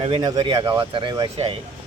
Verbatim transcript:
नवीनगर या गावाचा रहिवासी आहे.